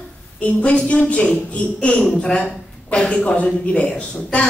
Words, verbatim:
in questi oggetti entra qualche cosa di diverso.